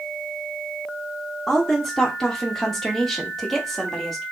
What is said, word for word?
I'll then stalked off in consternation to get somebody as